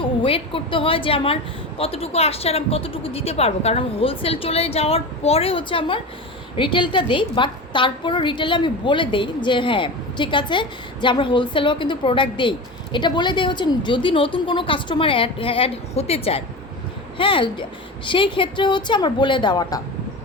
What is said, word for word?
Wait করতে হয় যে আমার কতটুকু আসছে আর আমি কতটুকু দিতে পারবো, কারণ হোলসেল চলে যাওয়ার পরে হচ্ছে আমার রিটেলটা দেই। বাট তারপরও রিটেলে আমি বলে দেই যে হ্যাঁ ঠিক আছে যে আমরা হোলসেলেও কিন্তু প্রোডাক্ট দেই, এটা বলে দেই হচ্ছে যদি নতুন কোনো কাস্টমার অ্যাড অ্যাড হতে চায়, হ্যাঁ সেই ক্ষেত্রে হচ্ছে আমার বলে দেওয়াটা।